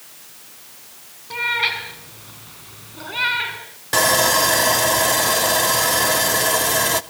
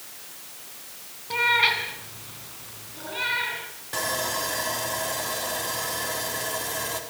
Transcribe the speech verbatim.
(no speech)